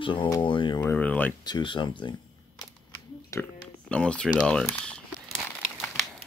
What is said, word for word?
It's a whole, or whatever, like two something. Th almost three dollars.